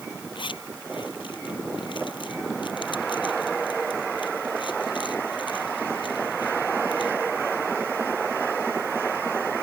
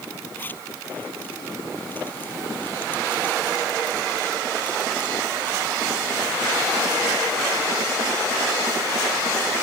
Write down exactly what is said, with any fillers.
(no speech)